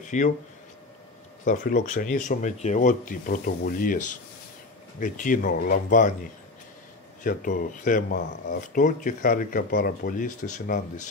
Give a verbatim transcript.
αρχείο. Θα φιλοξενήσουμε και ό,τι πρωτοβουλίες εκείνο λαμβάνει για το θέμα αυτό και χάρηκα πάρα πολύ στη συνάντηση.